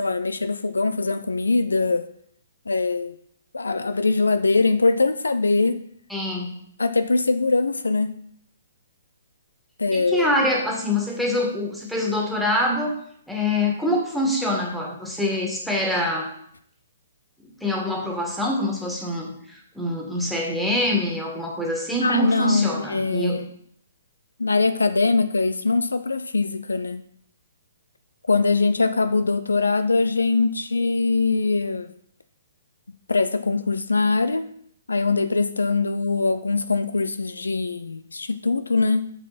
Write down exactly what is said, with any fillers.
mexer no fogão, fazer uma comida, é, abrir geladeira. É importante saber, Sim. até por segurança, né? E que área, assim, você fez o, você fez o doutorado, é, como que funciona agora? Você espera, tem alguma aprovação, como se fosse um, um, um C R M, alguma coisa assim? Ah, Como que não. funciona? E eu- É, na área acadêmica, isso não só para física, né? Quando a gente acaba o doutorado, a gente presta concurso na área. Aí eu andei prestando alguns concursos de instituto, né?